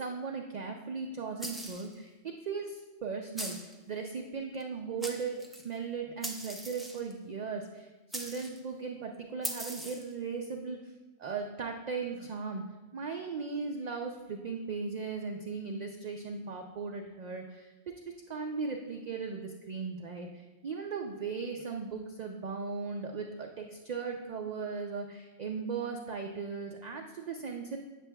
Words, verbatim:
someone a carefully chosen food, it feels personal. The recipient can hold it, smell it, and treasure it for years. Children's book in particular have an irreplaceable uh, tactile charm. My niece loves flipping pages and seeing illustration pop-out at her, which which can't be replicated with the screen, right? Even the way some books are bound with uh, textured covers or embossed titles adds to the sense